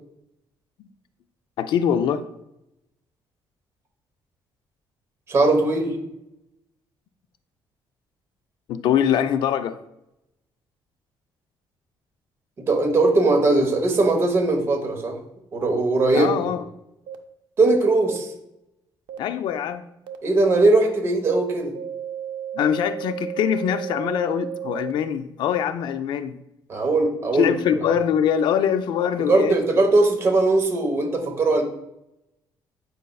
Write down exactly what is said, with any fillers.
اكيد والله. شعره طويل. طويل لانهي درجه؟ انت انت قلت معتزل صح؟ لسه معتزل من فترة صح؟ قر- اه قريب. اه. توني كروس. ايوه يا عم. ايه ده، انا ليه رحت بعيد قوي كده؟ انا مش عارف، شككتني في نفسي، عمال اقول هو الماني. اه يا عم الماني. اول مش لعب في اول البايرن وريال؟ اه لعب في بايرن افتكرت وريال. افتكرت اقصد شابي الونسو وانت فكره قلب.